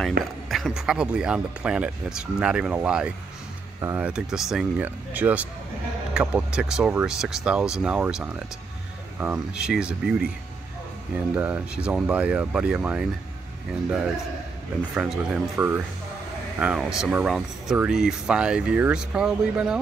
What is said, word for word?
probably on the planet. It's not even a lie. Uh, I think this thing just a couple ticks over six thousand hours on it. Um, she's a beauty, and uh, she's owned by a buddy of mine, and I've been friends with him for, I don't know, somewhere around thirty-five years probably by now.